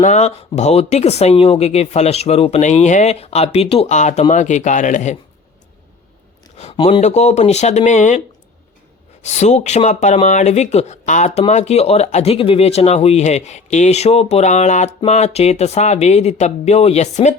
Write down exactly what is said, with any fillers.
भौतिक संयोग के फलस्वरूप नहीं है, अपितु आत्मा के कारण है। मुंडकोपनिषद में सूक्ष्म परमाणविक आत्मा की और अधिक विवेचना हुई है। एषो पुराणात्मा चेतसा वेदितव्यो यस्मित्